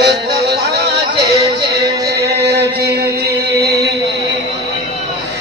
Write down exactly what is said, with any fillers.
(no speech)